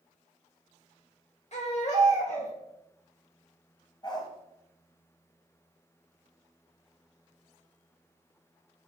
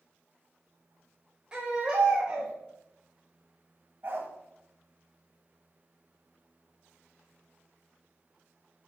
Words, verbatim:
(no speech)